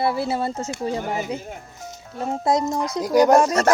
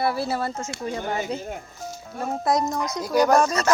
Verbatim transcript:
Grabe naman to si Kuya Bobby. Long time no si Kuya Bobby.